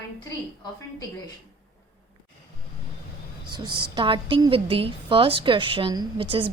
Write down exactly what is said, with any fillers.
point three of integration. So starting with the first question, which is